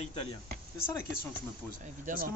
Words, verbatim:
italien. C'est ça la question que je me pose. Évidemment.